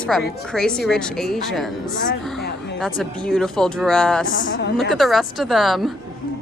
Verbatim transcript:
From Crazy Rich Asians. That's a beautiful dress. And look at the rest of them.